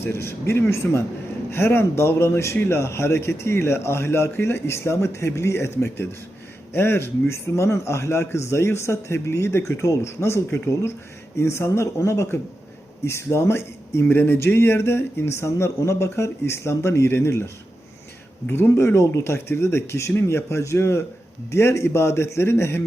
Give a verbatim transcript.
Bir Müslüman her an davranışıyla, hareketiyle, ahlakıyla İslam'ı tebliğ etmektedir. Eğer Müslümanın ahlakı zayıfsa tebliği de kötü olur. Nasıl kötü olur? İnsanlar ona bakıp İslam'a imreneceği yerde insanlar ona bakar, İslam'dan iğrenirler. Durum böyle olduğu takdirde de kişinin yapacağı diğer ibadetlerin ehemmiyeti